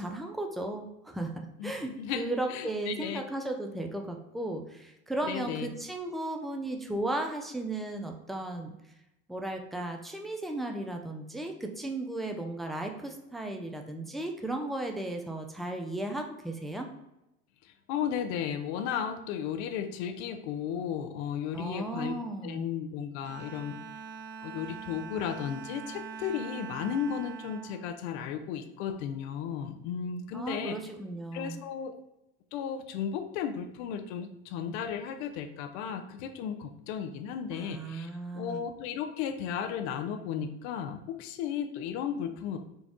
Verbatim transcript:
잘한 거죠. 그렇게 네네. 생각하셔도 될 것 같고 그러면 그 네네. 친구분이 좋아하시는 어떤 뭐랄까 취미 생활이라든지 그 친구의 뭔가 라이프 스타일이라든지 그런 거에 대해서 잘 이해하고 계세요? 어 네네. 워낙 또 요리를 즐기고 어 요리에 어. 관련된 뭔가 이런 어 요리 도구라든지 책들이 많은 거는 좀 제가 잘 알고 있거든요. 음 아 근데 그래서 그러시군요. 또 중복된 물품을 좀 전달을 하게 될까 봐 그게 좀 걱정이긴 한데 아. 어 또 이렇게 대화를 나눠 보니까 혹시 또 이런 물품은